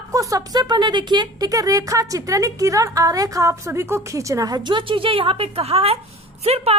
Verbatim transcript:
आपको सबसे पहले देखिए, ठीक है, रेखा चित्र यानी किरण आरेख आप सभी को खींचना है। जो चीजें यहाँ पे कहा है सिर्फ